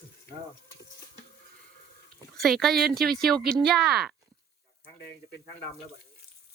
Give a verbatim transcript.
เสกก็ยืนชิวๆกินหญ้าช้างแดงจะเป็นช้างดำแล้วแบบนี้